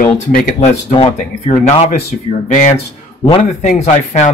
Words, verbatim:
to make it less daunting. If you're a novice, if you're advanced, one of the things I found